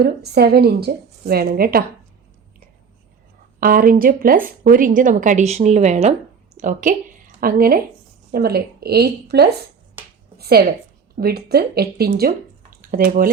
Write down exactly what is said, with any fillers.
ഒരു seven inch വേണം കേട്ടോ. ആറിഞ്ച് പ്ലസ് ഒരു ഇഞ്ച് നമുക്ക് അഡീഷണൽ വേണം. ഓക്കെ, അങ്ങനെ ഞാൻ പറഞ്ഞേ എയ്റ്റ് പ്ലസ് സെവൻ വിഡ്ത്ത് എട്ട് ഇഞ്ചും അതേപോലെ